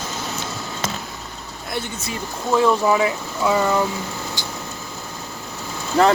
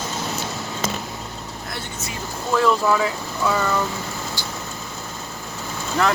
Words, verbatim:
As you can see, the coils on it are um, not